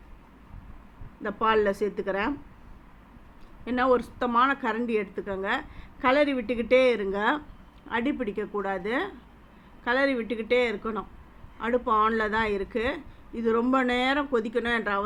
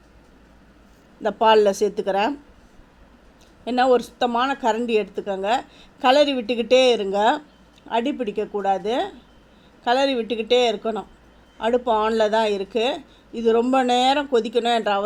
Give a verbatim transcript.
இந்த பாலில் சேர்த்துக்கிறேன். என்ன ஒரு சுத்தமான கரண்டி எடுத்துக்கோங்க. கலரி விட்டுக்கிட்டே இருங்க, அடி பிடிக்கக்கூடாது. கலரி விட்டுக்கிட்டே இருக்கணும். அடுப்பு ஆனில் தான் இருக்குது. இது ரொம்ப நேரம் கொதிக்கணும் என்ற